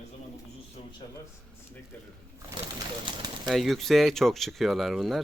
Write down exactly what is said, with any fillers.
Ne zaman uzun süre uçarlar, sinek gelir. Yani yükseğe çok çıkıyorlar bunlar.